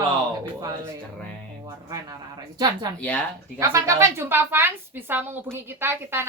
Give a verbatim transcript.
Oh, Happy Valley. Keren. Keren anak-anak. Jan, Jan. Ya, kapan-kapan jumpa fans bisa menghubungi kita, kita